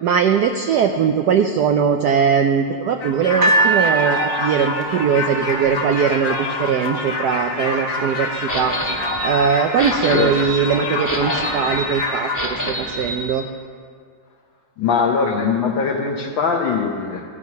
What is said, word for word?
Ma invece appunto quali sono, cioè, perché poi appunto volevo un attimo capire, un po' curiosa di vedere quali erano le differenze tra, tra le nostre università. Eh, quali sono i- le materie principali che hai fatto, che stai facendo? Ma allora, le mie materie principali